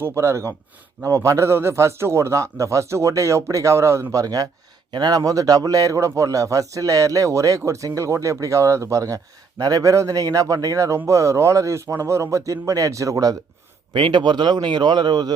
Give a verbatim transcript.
சூப்பராக இருக்கும். நம்ம பண்ணுறது வந்து ஃபஸ்ட்டு கோட் தான். இந்த ஃபஸ்ட்டு கோட்டே எப்படி கவர் ஆகுதுன்னு பாருங்கள். ஏன்னா நம்ம வந்து டபுள் லேயர் கூட போடல, ஃபஸ்ட்டு லேயர்லேயே ஒரே கோட் சிங்கிள் கோட்டில் எப்படி கவர் ஆகுது பாருங்கள். நிறைய பேர் வந்து நீங்கள் என்ன பண்ணுறீங்கன்னா ரொம்ப ரோலர் யூஸ் பண்ணும்போது ரொம்ப தின் பண்ணி அடிச்சிடக்கூடாது. பெயிண்ட்டை பொறுத்தளவுக்கு நீங்கள் ரோலர்